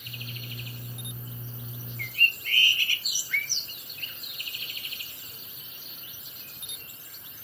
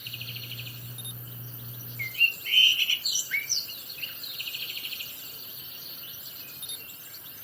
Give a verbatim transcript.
(no speech)